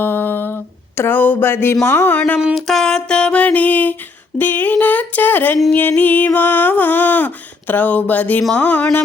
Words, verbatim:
திரௌபதி மானம் காத்தவனே தீனச்சரண்ய நீ வா வா. திரௌபதி மானம்